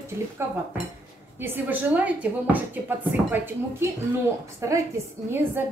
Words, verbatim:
липковатое. Если вы желаете, вы можете подсыпать муки, но старайтесь не забить.